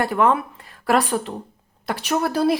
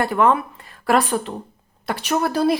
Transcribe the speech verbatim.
вам красоту. Так чого ви до них